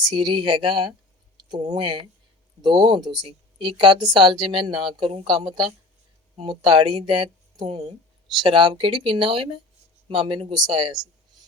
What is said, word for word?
ਸੀਰੀ ਹੈਗਾ ਤੂੰ ਹੈ, ਦੋ ਹੋ ਤੁਸੀਂ। ਇੱਕ ਅੱਧ ਸਾਲ ਜੇ ਮੈਂ ਨਾ ਕਰੂੰ ਕੰਮ ਤਾਂ ਮੁਤਾੜੀ ਦਾ ਤੂੰ। ਸ਼ਰਾਬ ਕਿਹੜੀ ਪੀਨਾ ਹੋਏ ਮੈਂ? ਮਾਮੇ ਨੂੰ ਗੁੱਸਾ ਆਇਆ ਸੀ।